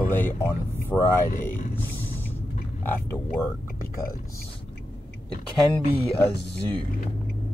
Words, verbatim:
on Fridays after work because it can be a zoo.